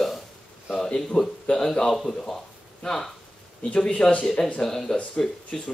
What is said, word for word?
呃 input 跟 n 个 output 的话，那你就必须要写 m 乘 n 个 script 去处理。